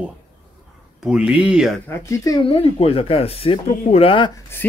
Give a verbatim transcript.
polia. Aqui tem um monte de coisa, cara. Se procurar...